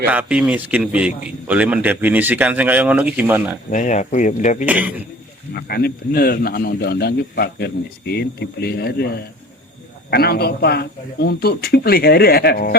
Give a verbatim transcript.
Tapi miskin piye iki? Boleh mendefinisikan sing kaya ngono iki gimana? Lah ya aku ya beli piye. Makanya bener nek ana undang-undang iki fakir miskin dipelihara. Karena untuk apa? Untuk dipelihara. Oh.